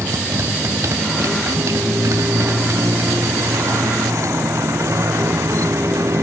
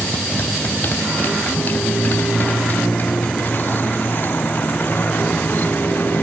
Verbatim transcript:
(no speech)